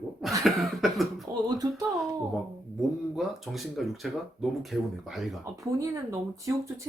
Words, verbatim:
어, 어 좋다. 어, 막 몸과 정신과 육체가 너무 개운해, 맑아. 아, 본인은 너무 지옥주